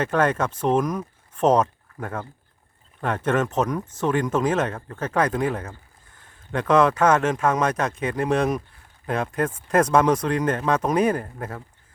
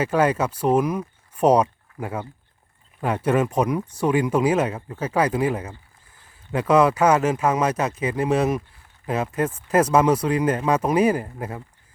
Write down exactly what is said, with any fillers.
ใกล้ๆกับศูนย์ฟอร์ดนะครับเจริญผลสุรินทร์ตรงนี้เลยครับอยู่ใกล้ๆตรงนี้เลยครับแล้วก็ถ้าเดินทางมาจากเขตในเมืองนะครับเทศบาลเมืองสุรินทร์เนี่ยมาตรงนี้เนี่ยนะครับ